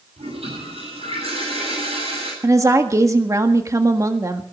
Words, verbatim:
And as I gazing round me come among them.